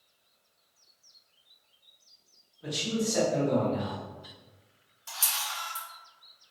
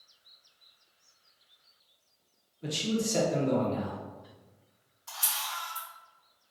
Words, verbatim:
But she would set them going now.